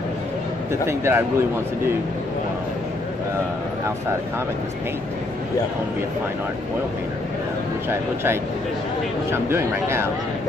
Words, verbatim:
the thing that I really want to do uh, outside of comics is paint. Yeah. I want to be a fine art oil painter, which I which I which I'm doing right now.